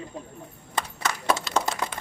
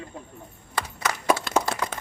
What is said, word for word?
అనుకుంటున్నాం.